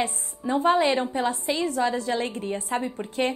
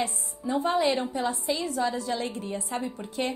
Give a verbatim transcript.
Não valeram pelas seis horas de alegria, sabe por quê?